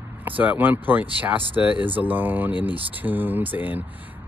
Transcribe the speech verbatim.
So at one point, Shasta is alone in these tombs, and